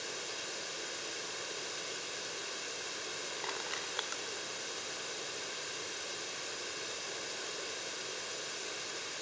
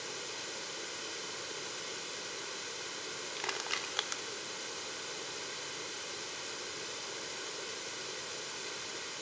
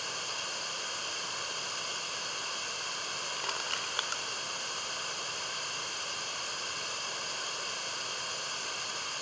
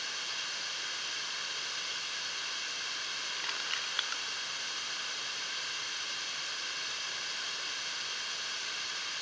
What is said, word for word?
(no speech)